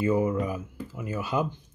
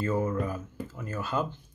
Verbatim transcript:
your um, on your hub.